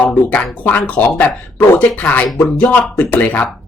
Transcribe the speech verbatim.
ลองดูการขว้างของแบบโปรเจกไทล์บนยอดตึกเลยครับ